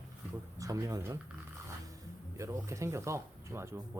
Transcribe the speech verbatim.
그리고 전면은 이렇게 생겨서 좀 아주